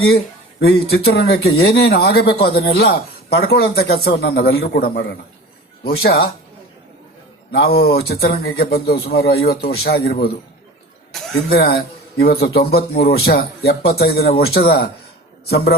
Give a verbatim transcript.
ಈ ಚಿತ್ರರಂಗಕ್ಕೆ ಏನೇನು ಆಗಬೇಕು ಅದನ್ನೆಲ್ಲ ಪಡ್ಕೊಳ್ಳುವಂತ ಕೆಲಸವನ್ನ ನಾವೆಲ್ಲರೂ ಕೂಡ ಮಾಡೋಣ. ಬಹುಶಃ ನಾವು ಚಿತ್ರರಂಗಕ್ಕೆ ಬಂದು ಸುಮಾರು ಐವತ್ತು ವರ್ಷ ಆಗಿರ್ಬೋದು. ಹಿಂದಿನ ಇವತ್ತು ತೊಂಬತ್ಮೂರು ವರ್ಷ, ಎಪ್ಪತ್ತೈದನೇ ವರ್ಷದ ಸಂಭ್ರಮ